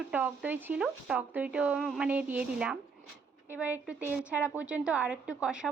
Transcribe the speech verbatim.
টক দই ছিল, টক দইটাও মানে দিয়ে দিলাম। এবার একটু তেল ছাড়া পর্যন্ত আর একটু কষাবো।